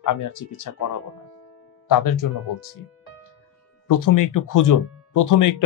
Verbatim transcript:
আমি আর চিকিৎসা করাবো না। তাদের জন্য বলছি, প্রথমে একটু খুঁজুন, প্রথমে একটু